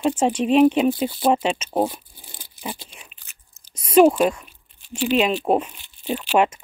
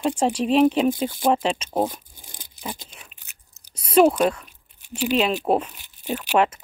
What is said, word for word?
za dźwiękiem tych płateczków, takich suchych dźwięków tych płatków.